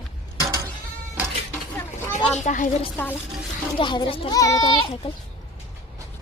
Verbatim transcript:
आमचा हायवे रस्ता आला. आमच्या हायवे रस्त्यावर चालत आहे सायकल.